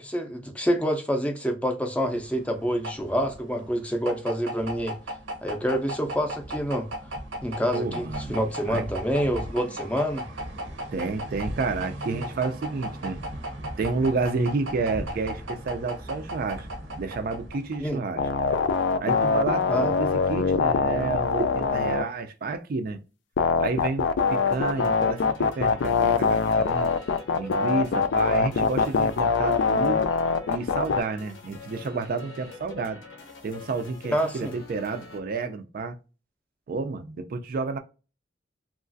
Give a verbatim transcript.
O que você, o que você gosta de fazer, que você pode passar uma receita boa de churrasco, alguma coisa que você gosta de fazer pra mim aí. Aí eu quero ver se eu faço aqui no, em casa, aqui no final de semana também, ou outra semana. Tem, tem, cara. Aqui a gente faz o seguinte, né? Tem um lugarzinho aqui que é, que é especializado só em churrasco. Ele é chamado kit de churrasco. Aí tu vai lá, compra esse kit, né? É oitenta reais, pá, aqui, né? Aí vem picanha, pedaço de pé, linguiça, pá. A gente gosta de cortar tudo e salgar, né? A gente deixa guardado um tempo salgado. Tem um salzinho que é, ah, que é temperado com orégano, pá. Pô, mano, depois tu joga na